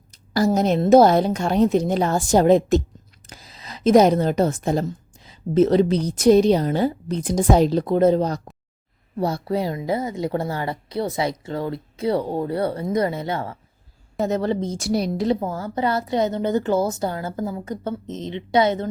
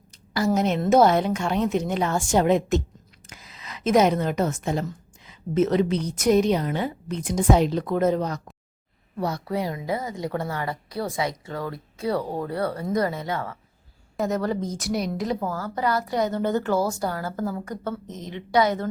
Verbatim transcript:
അങ്ങനെ എന്തോ ആയാലും കറങ്ങി തിരിഞ്ഞ് ലാസ്റ്റ് അവിടെ എത്തി. ഇതായിരുന്നു കേട്ടോ സ്ഥലം. ബി ഒരു ബീച്ച് ഏരിയ ആണ്. ബീച്ചിൻ്റെ സൈഡിൽ കൂടെ ഒരു വാക്ക് വാക്ക് വേ ഉണ്ട്. അതിൽ കൂടെ നടക്കുകയോ സൈക്കിൾ ഓടിക്കുകയോ ഓടുകയോ എന്ത് വേണേലും ആവാം. അതേപോലെ ബീച്ചിൻ്റെ എൻഡിൽ പോകാം. അപ്പോൾ രാത്രി ആയതുകൊണ്ട് അത് ക്ലോസ്ഡ് ആണ്. അപ്പം നമുക്കിപ്പം ഇരുട്ടായതുകൊണ്ട്